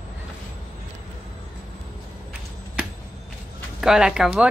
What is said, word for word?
כל הכבוד.